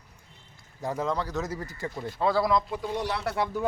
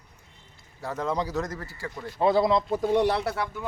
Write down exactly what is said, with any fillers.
দাদা আমাকে ধরে দিবে ঠিকঠাক করে। আবার যখন অফ করতে বলো লালটা চাপ দেবো।